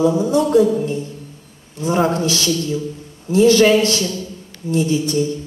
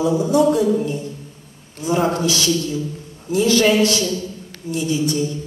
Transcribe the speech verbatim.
Много дней враг не щадил ни женщин, ни детей.